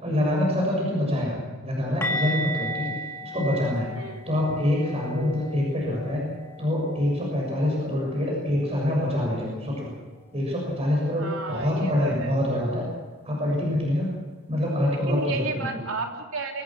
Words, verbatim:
और लगाने के साथ-साथ उसे बचाएगा। लगाना है इज़ एन मतलब कि उसको बचाना है। तो आप एक साल में मतलब एक पेड़ लगा रहे हैं, तो एक सौ पैंतालीस करोड़ पेड़ एक साल में आप बचा ले रहे हो, सोचो। एक सौ पैंतालीस करोड़ हाँ, बहुत ये बड़ा तो है, है। बहुत बड़ा होता है। आप अल्टीमेटली ना मतलब अर्थ को लेकिन बहुत यही बचा बात आप जो कह रहे हैं